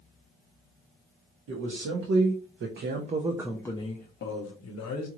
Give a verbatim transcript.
It was simply the camp of a company of United